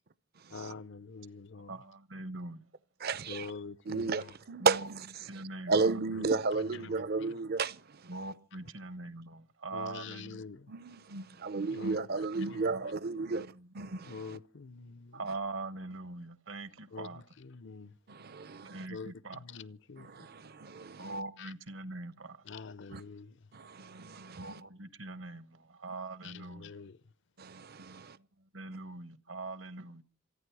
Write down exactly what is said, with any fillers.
Hallelujah, Lord. Hallelujah. Glory to your name. Hallelujah, hallelujah, hallelujah. Glory to your name, Lord. Hallelujah. Hallelujah, hallelujah, hallelujah. Glory to your name. Hallelujah. Thank you, Father. Glory to your name. Thank you, Father. Glory to your name, Father. Hallelujah. Glory to your name, Lord. Hallelujah. Hallelujah. Hallelujah.